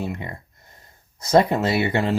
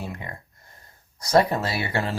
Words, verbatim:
here. Secondly, you're going to